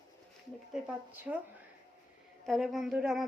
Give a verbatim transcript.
দেখতে পাচ্ছ। তাহলে বন্ধুরা আমার